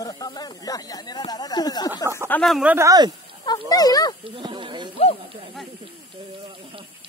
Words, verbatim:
Anh em ra đây.